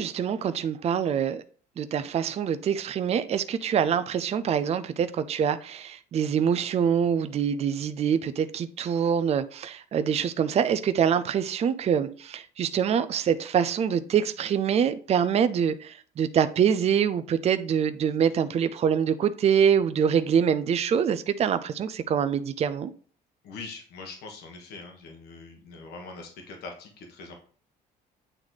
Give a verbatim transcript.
Justement, quand tu me parles, heu, de ta façon de t'exprimer, est-ce que tu as l'impression, par exemple, peut-être quand tu as des émotions ou des des idées peut-être qui tournent, heu des choses comme ça, est-ce que tu as l'impression que, justement, cette façon de t'exprimer permet de de t'apaiser ou peut-être de de mettre un peu les problèmes de côté ou de régler même des choses? Est-ce que tu as l'impression que c'est comme un médicament? Oui, moi je pense en effet, hein, il y a une, une vraiment un aspect cathartique qui est très im